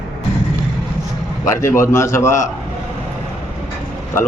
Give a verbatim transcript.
भारतीय बौद्ध महासभा